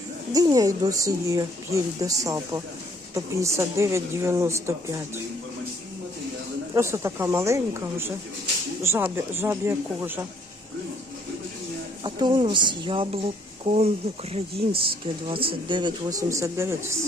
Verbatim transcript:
Диня й досі є, п'єль де сапо. сто п'ятдесят дев'ять дев'яносто п'ять. Просто така маленька вже. Жабі, жаб'я кожа. А то у нас яблуко українське двадцять дев'ять вісімдесят дев'ять.